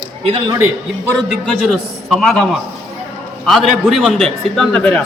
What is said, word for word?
ಇದ್ರಲ್ಲಿ ನೋಡಿ, ಇಬ್ಬರು ದಿಗ್ಗಜರು ಸಮಾಗಮ, ಆದರೆ ಗುರಿ ಒಂದೇ, ಸಿದ್ಧಾಂತ ಬೇರೆ.